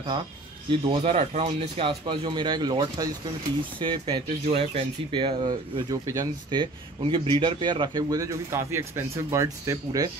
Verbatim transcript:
था कि दो हज़ार अठारह उन्नीस के आसपास जो मेरा एक लॉट था जिसपे मैं तीस से पैंतीस जो है फैंसी पेयर जो पिजन्स थे उनके ब्रीडर पेयर रखे हुए थे, जो कि काफ़ी एक्सपेंसिव बर्ड्स थे पूरे।